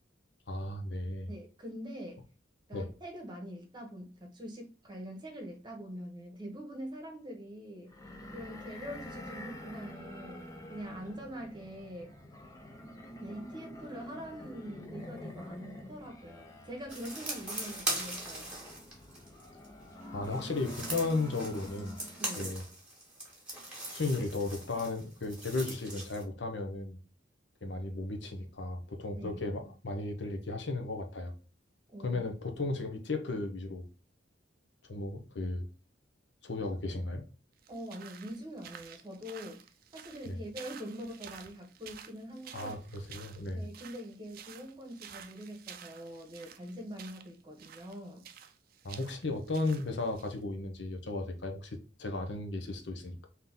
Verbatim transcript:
아, 네. 네, 근데 네. 그러니까 책을 많이 읽다 보니까 주식 관련 책을 읽다 보면은 대부분의 사람들이 그 개별 주식 중독보다는 그냥 안전하게 이티에프를 하라는 의견이 많더라고요. 제가 그런 생각이 있는지 모르겠어요. 아, 확실히 보편적으로는 네. 그 수익률이 더 높다는 그 개별 주식을 잘 못하면은 많이 못 미치니까 보통 네. 그렇게 마, 많이들 얘기하시는 것 같아요. 오. 그러면은 보통 지금 이티에프 위주로 종목 그 소유하고 계신가요? 어, 아니요, 위주는 아니에요. 저도 사실은 네. 개별 종목을 더 많이 갖고 있기는 한데 아, 그러세요? 네. 네, 근데 이게 좋은 건지 잘 모르겠어서 네, 관심 많이 하고 있거든요. 아, 혹시 어떤 회사 가지고 있는지 여쭤봐도 될까요? 혹시 제가 아는 게 있을 수도 있으니까.